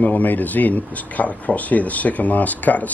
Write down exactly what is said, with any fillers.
millimetres in, just cut across here, the second last cut.